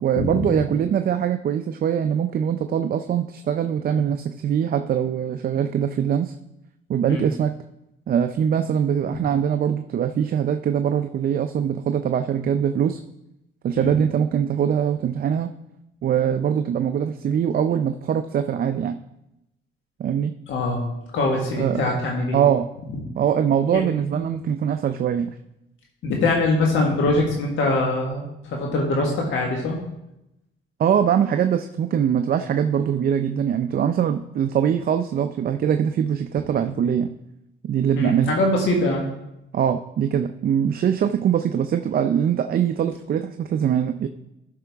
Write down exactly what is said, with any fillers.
وبرضه هي كليتنا فيها حاجة كويسة شوية، إن ممكن وأنت طالب أصلا تشتغل وتعمل لنفسك سي في حتى لو شغال كده فريلانس، ويبقى ليك امم. اسمك. آه، في مثلا بتبقى احنا عندنا برضه بتبقى في شهادات كده بره الكلية أصلا بتاخدها تبع شركات بفلوس. فالشهادات دي أنت ممكن تاخدها وتمتحنها، وبرضه تبقى موجودة في السي في، وأول ما تتخرج تسافر عادي يعني. فاهمني؟ اه، قوي السي في ف- بتاعك يعني بيه. اه اه الموضوع بالنسبة لنا ممكن يكون أسهل شوية يعني. بتعمل مثلا بروجيكتس وانت في فترة دراستك عادي صح؟ اه بعمل حاجات بس ممكن ما تبقاش حاجات برضو كبيرة جدا يعني، بتبقى مثلا الطبيعي خالص اللي هو بتبقى كده كده في بروجكتات تبع الكلية، دي اللي امم، بنعملها. حاجات بسيطة يعني. اه دي كده مش شرط تكون بسيطة، بس هي بتبقى اللي انت اي طالب في كلية حسابات لازم يعمل-